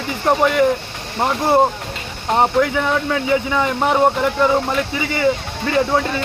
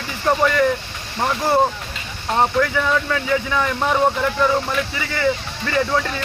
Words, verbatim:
తీసుకుపోయి మాకు position allotment చేసిన ఎంఆర్ఓ కలెక్టర్ మళ్ళీ తిరిగి మీరు ఎటువంటి